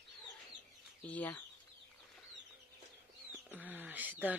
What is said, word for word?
Є. Ось, далі